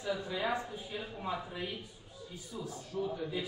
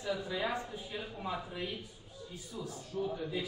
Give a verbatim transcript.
Să trăiască și el cum a trăit Iisus. Deci